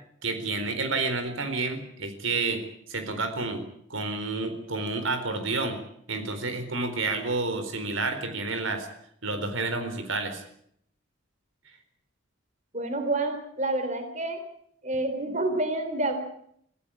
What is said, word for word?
que tiene el vallenato también es que se toca con, con, con un acordeón. Entonces es como que algo similar que tienen las, los dos géneros musicales. Bueno, Juan, la verdad es que eh, estoy también de,